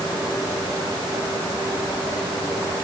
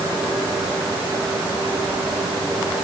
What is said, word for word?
(no speech)